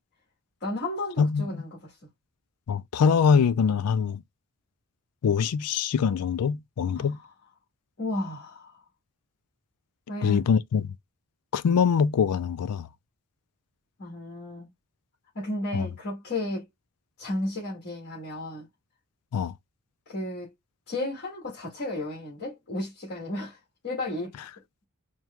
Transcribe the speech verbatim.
난 한 번도 파- 그쪽은 안 가봤어. 어, 파라과이는 한 오십 시간 정도? 왕복? 우와. 그래서 왜? 이번에 좀 큰 맘 먹고 가는 거라. 어. 아, 어, 근데 그렇게 장시간 비행하면 어. 그 비행하는 것 자체가 여행인데? 오십 시간이면 일 박 이 일?